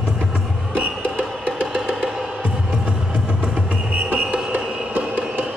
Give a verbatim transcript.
(no speech)